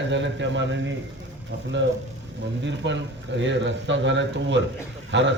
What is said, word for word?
झालं त्या मानाने आपलं मंदिर पण हे रस्ता झाला तो वर हा